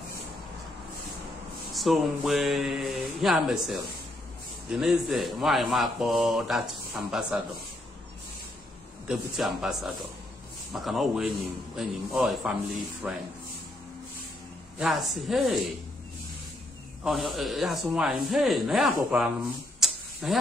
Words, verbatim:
So mgbe ihe a mesịrị, the next day nwanyị m akpọ that ambassador, deputy ambassador, maka na ọ wee enyi m enyi m or a family friend. Ya sị, hey, ya sị nwanyị m, hey, na ya gwakwara m